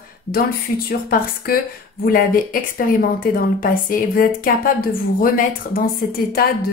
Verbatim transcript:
dans le futur parce que vous l'avez expérimenté dans le passé et vous êtes capable de vous remettre dans cet état de